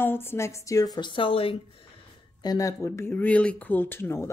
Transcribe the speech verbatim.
else next year for selling, and that would be really cool to know that.